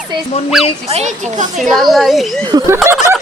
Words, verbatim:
Monique. Ay, si Lalay.